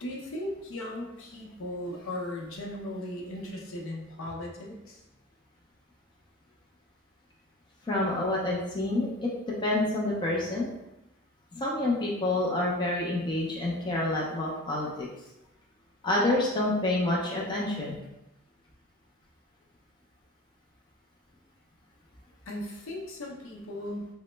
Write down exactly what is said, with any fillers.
Do you think young people are generally interested in politics? From uh, what I've seen, it depends on the person. Some young people are very engaged and care a lot about politics. Others don't pay much attention. I think some people